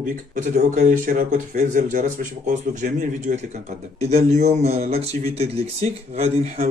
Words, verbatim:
بك وتدعوك للاشتراك وتفعيل زر الجرس باش يبقاو يوصلوك جميع الفيديوهات اللي كنقدم. اذا اليوم لاكتيفيتي د ليكسيك غادي نحاول